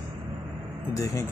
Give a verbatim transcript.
देखें